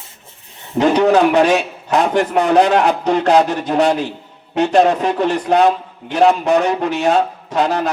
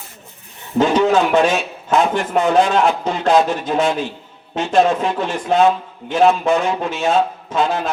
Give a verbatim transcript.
দ্বিতীয় নম্বরে হাফেজ মাওলানা আব্দুল কাদের জিলানী, পিতা রফিকুল ইসলাম, গ্রাম বড়বুনিয়া, থানা